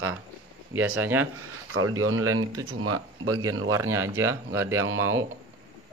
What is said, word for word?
Nah, biasanya kalau di online itu cuma bagian luarnya aja, nggak ada yang mau